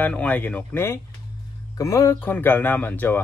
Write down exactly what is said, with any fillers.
Ong ai genok ne kemo kon galna manjawa